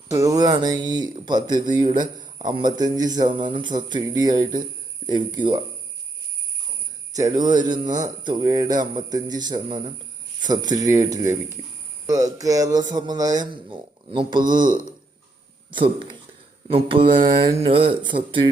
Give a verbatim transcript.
കർഷകർക്കാണ് ഈ പദ്ധതിയുടെ അമ്പത്തഞ്ച് ശതമാനം സബ്സിഡി ആയിട്ട് ലഭിക്കുക. ചെലവ് വരുന്ന തുകയുടെ അമ്പത്തഞ്ച് ശതമാനം സബ്സിഡി ആയിട്ട് ലഭിക്കും. കേരള സമുദായം മുപ്പത് മുപ്പതിനായിരം രൂപ സബ്സിഡി